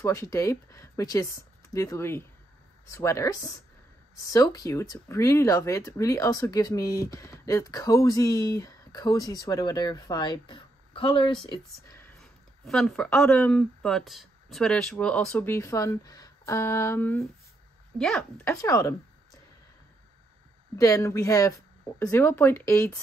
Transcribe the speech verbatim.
washi tape, which is literally sweaters. So cute, really love it. Really also gives me that cozy cozy sweater weather vibe colors. It's fun for autumn, but sweaters will also be fun um yeah, after autumn. Then we have zero point eight